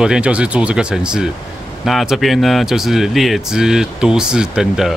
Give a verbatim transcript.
昨天就是住这个城市，那这边呢就是列支都市灯的